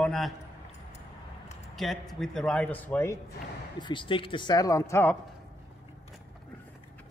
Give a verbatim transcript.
Gonna get with the rider's weight. If we stick the saddle on top,